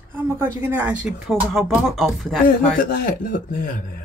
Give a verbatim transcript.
Oh my God, you're going to actually pull the whole bolt off with that. Yeah, look at that. Look now, now.